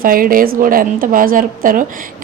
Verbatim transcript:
five days కూడా ఎంత బాగా జరుపుతారో